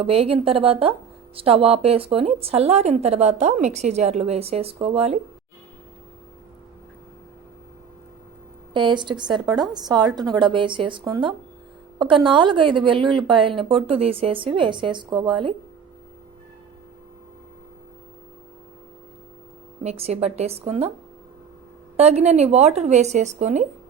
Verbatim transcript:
వేగిన తర్వాత స్టవ్ ఆపేసుకొని చల్లారిన తర్వాత మిక్సీ జార్లో వేసేసుకోవాలి. టేస్ట్కి సరిపడా సాల్ట్ను కూడా వేసేసుకుందాం. ఒక నాలుగైదు వెల్లుల్లిపాయలని పొట్టు తీసేసి వేసేసుకోవాలి. మిక్సీ పట్టేసుకుందాం. తగినన్ని వాటర్ వేసేసుకొని